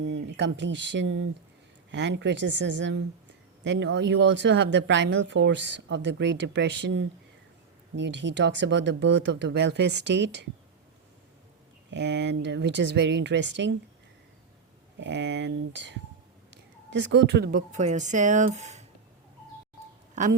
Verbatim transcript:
completion and criticism. Then you also have the primal force of the Great Depression. He talks about the birth of the welfare state, and which is very interesting. And just go through the book for yourself. I'm